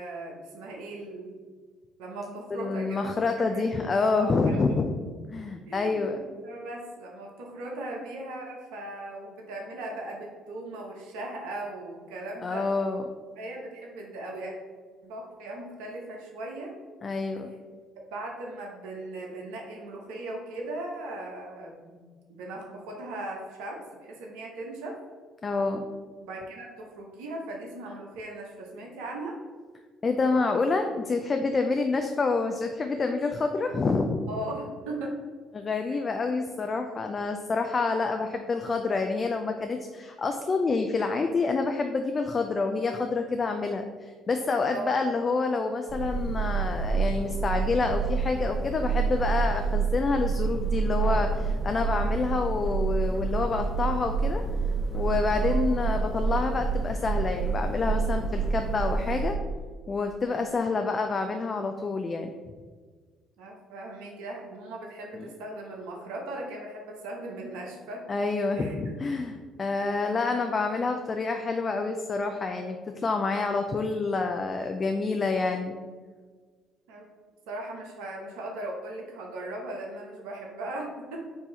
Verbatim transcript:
اسمها ايه لما بتخرطها المخرطة دي اه ايوه بس لما بتخرطها بيها ف وبتعملها بقى بالتومة والشهقة والكلام ده، اه فهي بتحب ده قوي يعني، بتحبها بطريقة مختلفة شوية. ايوه بعد ما بن... بننقي الملوخية وكده، آه، بناخ... باخدها في شمس بحيث ان هي تنشف. اه وبعد كده بتفركيها، فدي اسمها ملوخية ناشفة، سمعتي عنها؟ ايه ده معقولة انت بتحبي تعملي الناشفة ومش بتحبي تعملي الخضرة؟ اه. غريبة قوي الصراحة. أنا الصراحة لا بحب الخضرة، يعني هي لو ما كانتش أصلا، يعني في العادي أنا بحب أجيب الخضرة وهي خضرة كده أعملها. بس أوقات بقى اه. اللي هو لو مثلا آه، يعني مستعجلة أو في حاجة أو كده، بحب بقى أخزنها للظروف دي، اللي هو أنا بعملها و- واللي هو بقطعها وكده. اه. وبعدين آه، بطلعها بقى بتبقى سهلة، يعني بعملها مثلا في الكبة أو حاجة، وبتبقى سهلة بقى بعملها على طول يعني. فاهمك. ده ماما بتحب تستخدم المخرطة لكن بحب استخدم الناشفة. ايوه آه لا انا بعملها بطريقه حلوه قوي الصراحه، يعني بتطلع معايا على طول آه جميله يعني. بصراحة مش ه... مش هقدر اقولك هجربها لان انا مش بحبها.